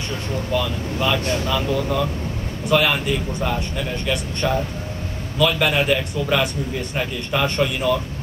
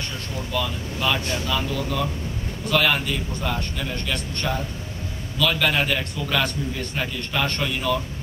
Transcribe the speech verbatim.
Elsősorban Wagner Nándornak az ajándékozás nemes gesztusát, Nagy Benedek szobrászművésznek és társainak